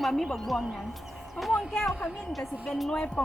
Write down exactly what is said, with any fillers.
มามีบักบวงหยังมะม่วงแก้วขมิ้นก็สิเป็นหน่วยป